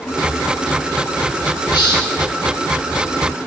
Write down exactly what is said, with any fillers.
(no speech)